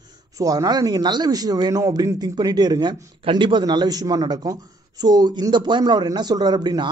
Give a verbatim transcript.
So அதனால் நீங்கள் நல்ல விஷயம் வேணும் அப்படின்னு திங்க் பண்ணிகிட்டே இருங்க, கண்டிப்பாக அது நல்ல விஷயமா நடக்கும். ஸோ இந்த போயமில் அவர் என்ன சொல்கிறார் அப்படின்னா,